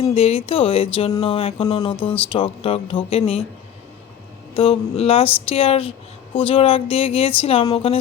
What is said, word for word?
দেরি তো এর জন্য এখনও নতুন স্টক টক ঢোকেনি। তো লাস্ট ইয়ার পুজোর আগ দিয়ে গিয়েছিলাম, ওখানে